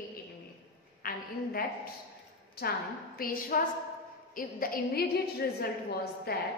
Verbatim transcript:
enemy. And in that time, Peshwas, if the immediate result was that